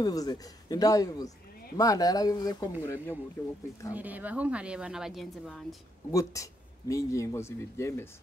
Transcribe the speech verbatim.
bivuze indabivuze Imana yarabivuze ko mwuremye mu buryo bwo kwitanga nireba aho nkareba na bagenzi banje gute n'ingingo zibiryemeza